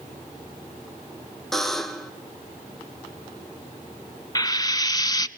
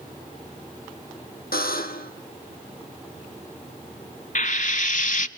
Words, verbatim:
(no speech)